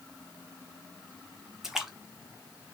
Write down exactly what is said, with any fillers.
(no speech)